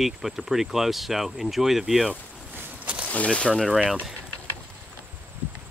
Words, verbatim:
but they're pretty close, so enjoy the view. I'm going to turn it around.